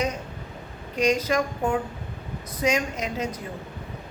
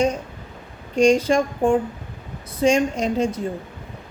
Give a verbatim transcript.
Keshav quote, "Same energy."